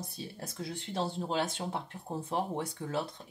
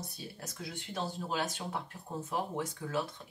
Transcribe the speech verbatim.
Est-ce que je suis dans une relation par pur confort ou est-ce que l'autre